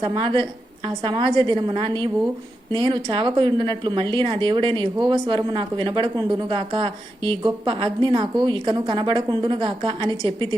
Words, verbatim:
సమాధ ఆ సమాజ దినమున నీవు నేను చావకయుండునట్లు మళ్ళీ నా దేవుడైన యెహోవా స్వరము నాకు వినబడకుండునుగాక, ఈ గొప్ప అగ్ని నాకు ఇకను కనబడకుండునుగాక అని చెప్పి